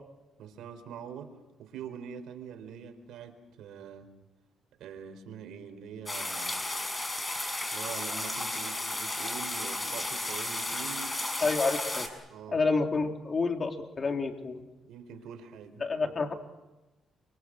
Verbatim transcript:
بس انا بسمعه. وفي اغنية تانية اللي هي بتاعت آه، آه، اسمها ايه اللي هي اللي هو لما كنت بتقول بقصد كلامي فيه. ايوه عارف. انا اه لما كنت اقول بقصد كلامي طول. يمكن تقول حاجة.